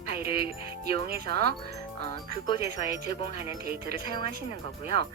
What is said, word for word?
파일을 이용해서 어, 그곳에서의 제공하는 데이터를 사용하시는 거고요.